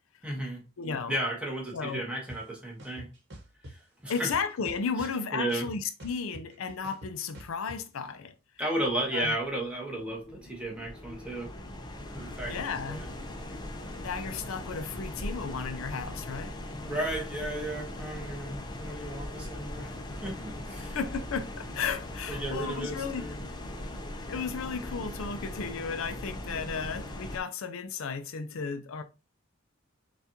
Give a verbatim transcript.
Mhm. You know, Yeah, I coulda went to TJ so Maxx and got the same thing. Exactly, and you would've Yeah. actually seen and not been surprised by it. I woulda lo yeah, I Um woulda I woulda loved the TJ Maxx one too, the factory Yeah. one. Now you're stuck with a free Temu one in your house, right? Right, yeah, yeah, I don't even I don't even want this anymore. They get rid Well, it of was it really soon. it was really cool talking to you, and I think that, uh, we got some insights into our